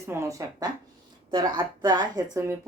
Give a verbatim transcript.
म्हणू शकता. तर आत्ता ह्याचं मी